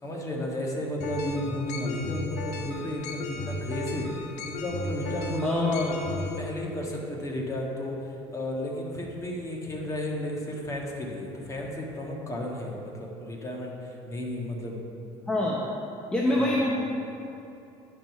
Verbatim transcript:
समझ रहे ना, जैसे मतलब ये मूवी देख रहे हैं कितना क्रेज है, इनका मतलब रिटायर हाँ पहले ही कर सकते थे रिटायर तो आ, लेकिन फिर भी ये खेल रहे हैं लेकिन सिर्फ फैंस के लिए, तो फैंस एक प्रमुख कारण है मतलब रिटायरमेंट नहीं मतलब। हाँ यार मैं वही